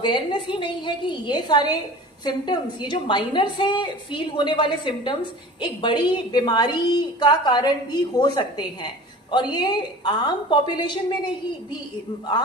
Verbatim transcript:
Awareness ही नहीं है कि ये सारे सिम्टम्स, ये जो माइनर से फील होने वाले सिम्टम्स एक बड़ी बीमारी का कारण भी हो सकते हैं। और ये आम पॉपुलेशन में नहीं भी